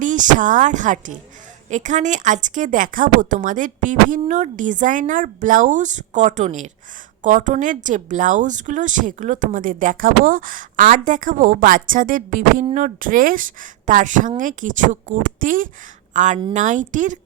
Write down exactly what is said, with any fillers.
সার হাটে। এখানে আজকে দেখাবো তোমাদের বিভিন্ন ডিজাইনার ব্লাউজ কটনের কটনের যে ব্লাউজগুলো সেগুলো তোমাদের দেখাবো, আর দেখাবো বাচ্চাদের বিভিন্ন ড্রেস, তার সঙ্গে কিছু কুর্তি আর নাইটির